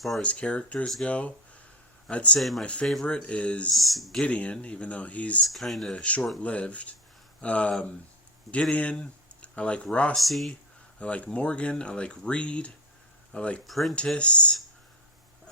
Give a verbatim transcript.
As far as characters go, I'd say my favorite is Gideon, even though he's kind of short-lived. Um, Gideon, I like Rossi, I like Morgan, I like Reed, I like Prentice.